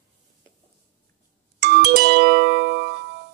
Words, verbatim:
(no speech)